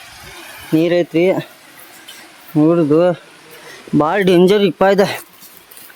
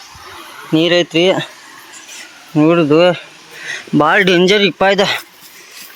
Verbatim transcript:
ನೀರು ಐತ್ರಿ ನೋಡುದು ಭಾಳ ಡೇಂಜರ್ ಇಪ್ಪ ಇದು